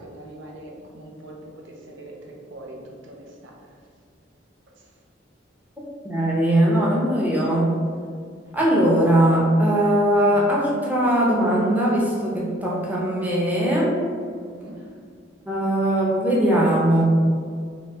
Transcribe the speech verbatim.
un animale come un polpo potesse avere tre cuori in tutta onestà. Ok, no, vado io. Allora, eh, altra domanda, visto che tocca a me. Eh, vediamo.